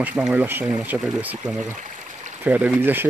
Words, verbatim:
Most már majd lassan jön a csepegőszikla meg a feldevízesés.